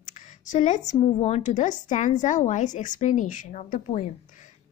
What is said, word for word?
So let's move on to the stanza-wise explanation of the poem.